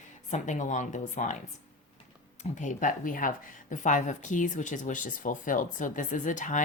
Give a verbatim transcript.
something along those lines. Okay, but we have the Five of Keys, which is wishes fulfilled. So this is a time